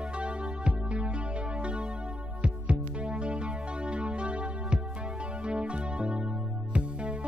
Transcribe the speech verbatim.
(no speech)